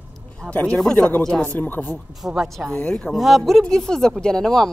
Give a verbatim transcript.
cyane cyane burya abagabo tunasirimuka vuba vuba cyane ntabwo uri bwifuza kujyana na wa